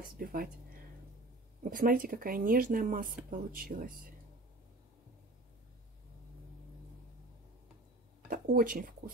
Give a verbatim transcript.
взбивать. Посмотрите, какая нежная масса получилась. Это очень вкусно.